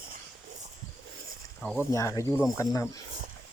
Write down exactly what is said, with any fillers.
เขากับหญ้าก็อยู่รวมกันนะครับ